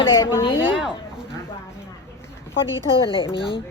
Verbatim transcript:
แหละมีพอดีเธอแหละมี